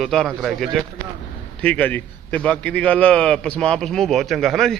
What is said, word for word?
ਧਾਰਾਂ ਕਰਾਇਆ ਗਿਰ ਜਾ। ਠੀਕ ਹੈ ਜੀ। ਤੇ ਬਾਕੀ ਦੀ ਗੱਲ ਪਸਮਾ ਪਸਮੂ ਬਹੁਤ ਚੰਗਾ ਹੈ ਨਾ ਜੀ।